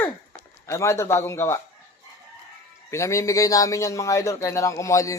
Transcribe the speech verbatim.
Ay mga idol, bagong gawa. Pinamimigay namin yan mga idol, kaya na lang kumuha din